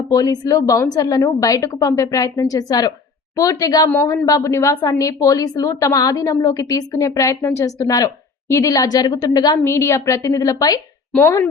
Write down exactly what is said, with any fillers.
పోలీసులు బౌన్సర్లను బయటకు పంపే ప్రయత్నం చేశారు. పూర్తిగా మోహన్ బాబు నివాసాన్ని పోలీసులు తమ ఆధీనంలోకి తీసుకునే ప్రయత్నం చేస్తున్నారు. ఇదిలా జరుగుతుండగా మీడియా ప్రతినిధులపై మోహన్